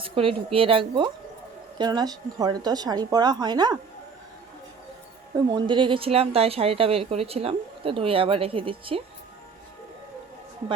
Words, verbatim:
করে ঢুকিয়ে রাখবো, কেননা ঘরে তো শাড়ি পরা হয় না। ওই মন্দিরে গেছিলাম তাই শাড়িটা বের করেছিলাম, তো ধুয়ে আবার রেখে দিচ্ছি।